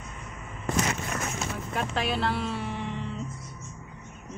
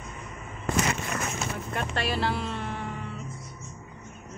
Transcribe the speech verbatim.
Mag-cut tayo ng